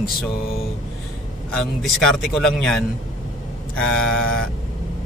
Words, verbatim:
So ang diskarte ko lang yan, uh,